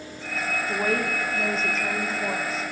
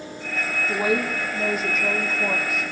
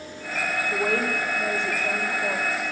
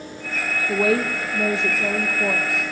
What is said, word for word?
The wave knows its own course.